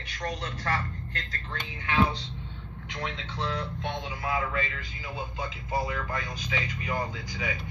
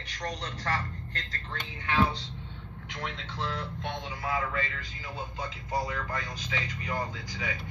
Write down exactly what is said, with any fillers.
Troll up top, hit the greenhouse, join the club, follow the moderators. You know what? Fucking follow everybody on stage. We all lit today.